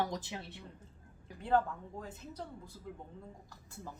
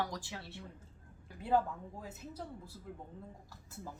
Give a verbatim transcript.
망고 취향이시군요. 미라 망고의 생전 모습을 먹는 것 같은 망고.